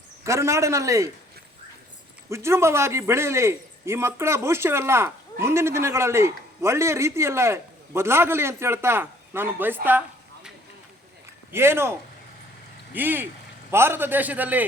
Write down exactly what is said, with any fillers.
ಕರುನಾಡಿನಲ್ಲಿ ವಿಜೃಂಭವಾಗಿ ಬೆಳೆಯಲಿ. ಈ ಮಕ್ಕಳ ಭವಿಷ್ಯವೆಲ್ಲ ಮುಂದಿನ ದಿನಗಳಲ್ಲಿ ಒಳ್ಳೆಯ ರೀತಿಯಲ್ಲ ಬದಲಾಗಲಿ ಅಂತ ಹೇಳ್ತಾ ನಾನು ಬಯಸ್ತಾ, ಏನು ಈ ಭಾರತ ದೇಶದಲ್ಲಿ